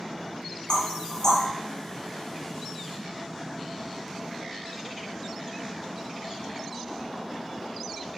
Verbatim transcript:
(no speech)